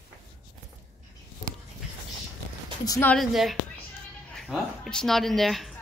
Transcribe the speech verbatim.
It's not in there. Huh? It's not in there.